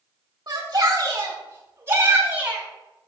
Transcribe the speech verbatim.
I'll kill you! Get out here!